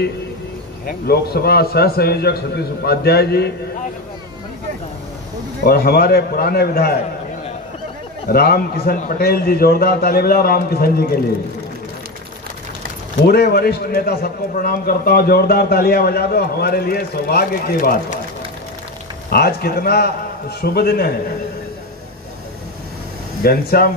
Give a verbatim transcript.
लोकसभा सह संयोजक सतीश उपाध्याय जी और हमारे पुराने विधायक राम किशन पटेल जी, जोरदार ताली बजाओ राम किशन जी के लिए। पूरे वरिष्ठ नेता सबको प्रणाम करता हूं, जोरदार तालियां बजा दो। हमारे लिए सौभाग्य की बात, आज कितना शुभ दिन है। घनश्याम